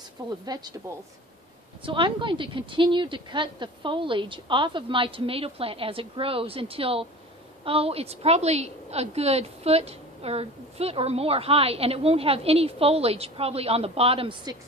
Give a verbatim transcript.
full of vegetables. So I'm going to continue to cut the foliage off of my tomato plant as it grows until, oh, it's probably a good foot or foot or more high, and it won't have any foliage probably on the bottom six